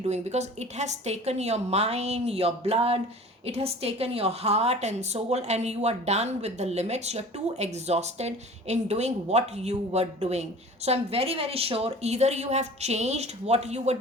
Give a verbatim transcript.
doing, because it has taken your mind, your blood, it has taken your heart and soul, and you are done with the limits. You're too exhausted in doing what you were doing. So I'm very, very sure either you have changed what you were